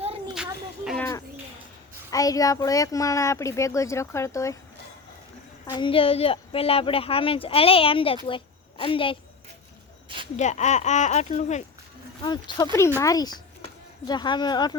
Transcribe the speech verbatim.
અને આવી રહ્યો આપણો એક માણસ આપણી ભેગો જ રખડતો હોય. અને જો જો પેલા આપણે સામે જ અરે આમ જતું હોય આમ જાય આ આ આટલું આમ છોપરી મારીશ જો સામે આટલું